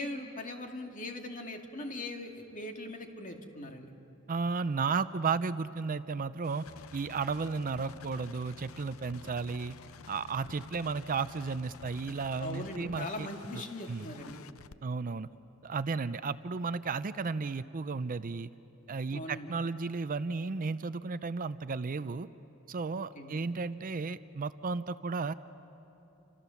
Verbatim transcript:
పర్యావరణం ఏ విధంగా నేర్చుకున్నారు? ఏ వేటిల మీద ఎక్కువ నేర్చుకున్నారండి? ఆహ్, నాకు బాగా గుర్తుందయితే మాత్రం ఈ అడవుల్ని నరక్కూడదు, చెట్లను పెంచాలి. ఆహ్, ఆ చెట్లే మనకి ఆక్సిజన్‌నిస్తాయి. ఇలా అనేసి అవునండి. చాలా మనకి మంచి విషయం హ్మ్. చెప్తున్నారండి. అవునవును. అదేనండి. అప్పుడు మనకి అదే కదండీ ఎక్కువగా ఉండేది. ఆహ్, ఈ అవునండి. టెక్నాలజీలు ఇవన్నీ నేను చదువుకునే టైంలో అంతగా లేవు. So, okay. ఏంటంటే మొత్తం అంతా కూడా